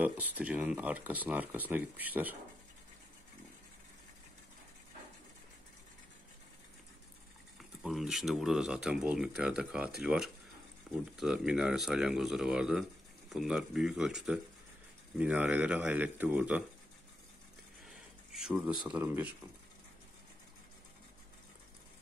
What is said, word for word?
Isıtıcının arkasına arkasına gitmişler. Onun dışında burada da zaten bol miktarda katil var. Burada da minare salyangozları vardı. Bunlar büyük ölçüde minareleri halletti burada. Şurada sanırım bir